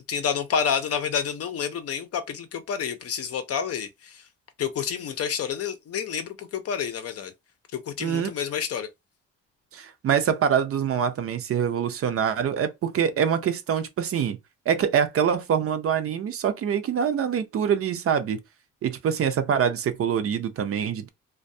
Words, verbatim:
tinha dado uma parada, na verdade eu não lembro nem o capítulo que eu parei, eu preciso voltar a ler. Porque eu curti muito a história, nem, nem lembro porque eu parei, na verdade. Porque eu curti muito Uhum. mesmo a história. Mas essa parada dos manhwa também ser revolucionário é porque é uma questão, tipo assim, é, que- é aquela fórmula do anime, só que meio que na, na leitura ali, sabe? E tipo assim, essa parada de ser colorido também, de